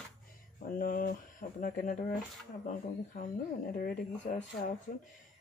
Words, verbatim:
অন্য আপোনাক কেনেদৰে আপোনালোকক দেখাম ন এনেদৰে দেখিছে চাওকচোন